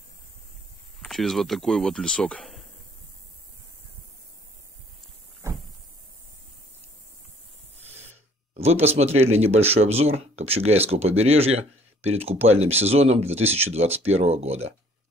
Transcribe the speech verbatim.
через вот такой вот лесок. Вы посмотрели небольшой обзор Копчегайского побережья перед купальным сезоном две тысячи двадцать первого года.